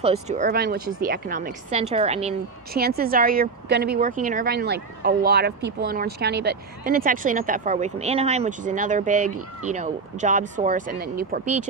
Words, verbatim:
close to Irvine, which is the economic center. I mean, chances are you're going to be working in Irvine, like a lot of people in Orange County, but then it's actually not that far away from Anaheim, which is another big, you know, job source, and then Newport Beach